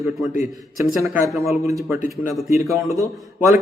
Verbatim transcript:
చిన్న చిన్న కార్యక్రమాల గురించి పట్టించుకునేంత తీరిక ఉండదు వాళ్ళకి.